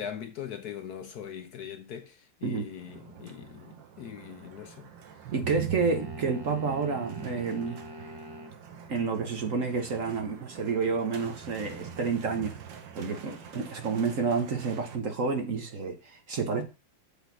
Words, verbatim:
ámbito, ya te digo, no soy creyente y, uh-huh. y, y no sé. ¿Y crees que, que el Papa ahora, eh, en lo que se supone que serán, no sé, digo yo, menos eh, treinta años, porque como he mencionado antes es bastante joven y se, se parece